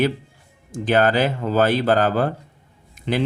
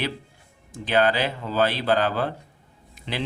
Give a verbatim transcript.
ग्यारह वाई बराबर